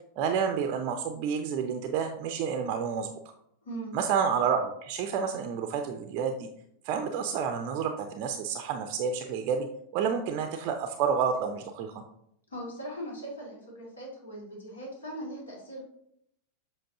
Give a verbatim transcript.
غالبًا بيبقى المقصود بيه يجذب الانتباه مش ينقل المعلومة مضبوطة. إمم. مثلًا على رأيِك شايفة مثلًا إن الجروبات والفيديوهات دي فعلًا بتأثّر على النظرة بتاعة الناس للصحة النفسية بشكل إيجابي والّا ممكن إنها تخلق أفكار غلط لو مش دقيقة؟ هو بصراحة أنا شايفة الإنفوجرافات والفيديوهات فعلًا ليها تأثير